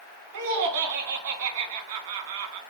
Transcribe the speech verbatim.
(no speech)